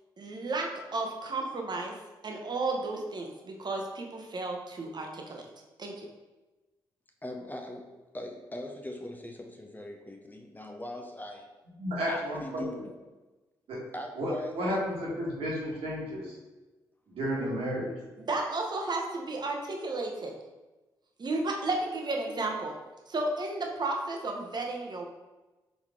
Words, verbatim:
lack of compromise, and all those things because people fail to articulate. Thank you. Um, I, I, I also just want to say something very quickly. Now, whilst I... I ask one question. What, what happens if this vision changes during the marriage? That also has to be articulated. You, let me give you an example. So in the process of vetting your